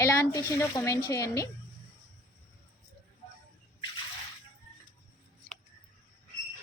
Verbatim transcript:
ఎలా అనిపించిందో కామెంట్ చేయండి.